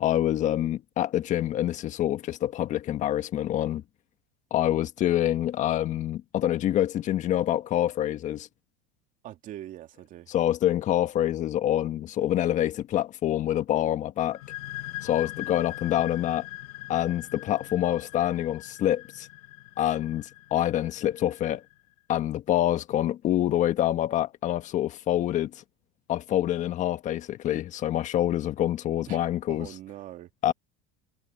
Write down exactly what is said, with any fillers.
I was um at the gym, and this is sort of just a public embarrassment one. I was doing um I don't know, do you go to the gym? Do you know about calf raises? I do, yes, I do. So I was doing calf raises on sort of an elevated platform with a bar on my back. So I was going up and down on that, and the platform I was standing on slipped, and I then slipped off it, and the bar's gone all the way down my back, and I've sort of folded, I've folded in half basically. So my shoulders have gone towards my Oh ankles. no.